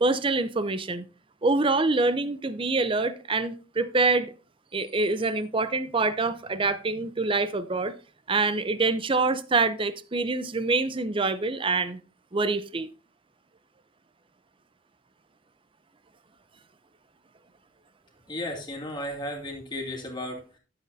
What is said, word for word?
personal information. Overall, learning to be alert and prepared i- is an important part of adapting to life abroad, and it ensures that the experience remains enjoyable and worry free. Yes, you know, I have been curious about